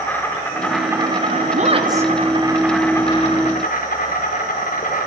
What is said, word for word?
What?